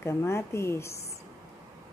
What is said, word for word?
Kamatis.